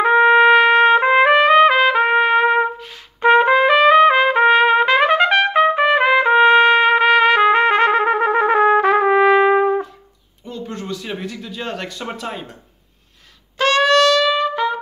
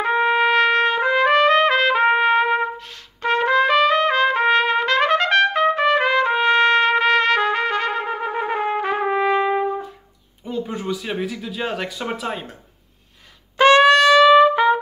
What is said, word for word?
Ou on peut jouer aussi la musique de jazz avec Summertime.